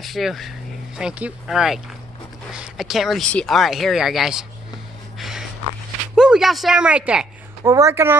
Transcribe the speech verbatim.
Shoot. Thank you. Alright. I can't really see. Alright, here we are, guys. Woo, we got Sam right there. We're working on